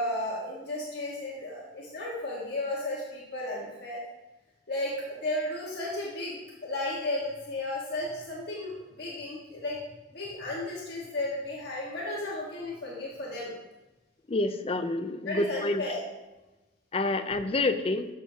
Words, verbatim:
uh, injustice is, uh, it's not forgive us such people unfair. Like they will do such a big lie they will say or such something big in, like big injustice they will be having. But also how can we forgive for them? Yes, um, That is good point. unfair. Uh, absolutely.